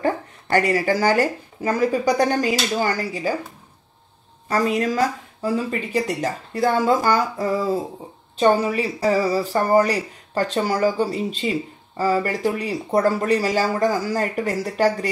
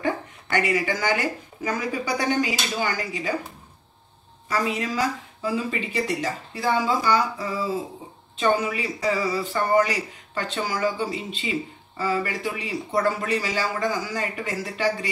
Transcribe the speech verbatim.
Add ചെയ്യുന്നുണ്ട്. എന്നാൽ നമ്മളിപ്പോൾ ഇപ്പം തന്നെ മീൻ ഇടുവാണെങ്കിൽ ആ മീനുമ്മ ഒന്നും പിടിക്കത്തില്ല. ഇതാകുമ്പം ആ ചുവന്നുള്ളിയും സവോളയും പച്ചമുളകും ഇഞ്ചിയും വെളുത്തുള്ളിയും കുടംപുളിയും എല്ലാം കൂടെ നന്നായിട്ട് വെന്തിട്ട് ആ ഗ്രേവി